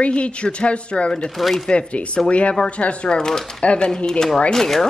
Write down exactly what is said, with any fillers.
Preheat your toaster oven to three fifty. So we have our toaster oven heating right here.